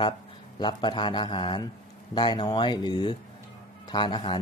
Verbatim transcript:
ครับรับประทานอาหารได้น้อยหรือทานอาหาร